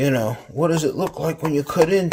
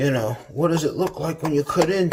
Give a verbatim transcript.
You know, what does it look like when you cut in?